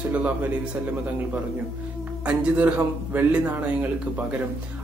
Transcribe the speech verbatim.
സല്ലല്ലാഹു അലൈഹി വസല്ലം തങ്ങൾ പറഞ്ഞു, അഞ്ച് ദിർഹം വെള്ളി നാണയങ്ങൾക്ക് പകരം